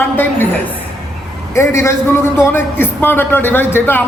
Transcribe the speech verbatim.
One time device. এই ডিভাইসগুলো কিন্তু অনেক স্মার্ট একটা ডিভাইস, যেটা